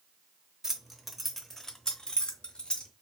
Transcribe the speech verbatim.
(no speech)